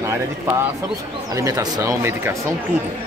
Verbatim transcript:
Na área de pássaros, alimentação, medicação, tudo.